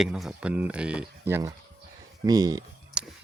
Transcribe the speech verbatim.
เนาะครับเป็นไอ้ยังมี